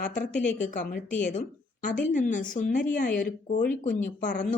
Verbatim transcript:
പാത്രത്തിലേക്ക് കമിഴ്ത്തിയതും അതിൽ നിന്ന് സുന്ദരിയായ ഒരു കോഴിക്കുഞ്ഞ് പറന്നു